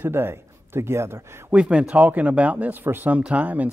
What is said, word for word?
today together. We've been talking about this for some time, and